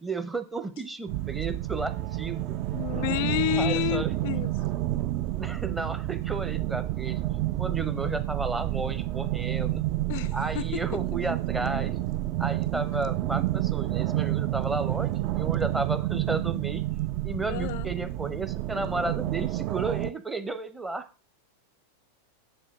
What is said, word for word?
levanta um bicho preto latindo. Meu Deus! Na hora que eu olhei pra frente, um amigo meu já tava lá longe, morrendo. Aí eu fui atrás. Aí tava quatro pessoas, né? Esse meu amigo já tava lá longe, eu já tava já no meio. E meu amigo uhum. queria correr, só que a namorada dele segurou ele e prendeu ele lá.